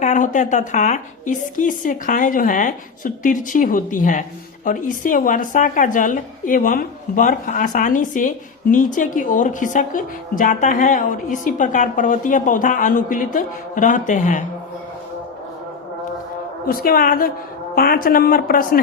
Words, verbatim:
Car होता है तथा इसकी शाखाएं जो है सो तिरछी होती है और इसे वर्षा का जल एवं बर्फ आसानी से नीचे की ओर खिसक जाता है और इसी प्रकार पर्वतीय पौधा अनुकूलित रहते हैं। उसके बाद पांच नंबर प्रश्न